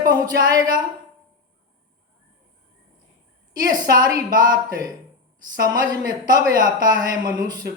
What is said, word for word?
पहुंचाएगा। ये सारी बात समझ में तब आता है मनुष्य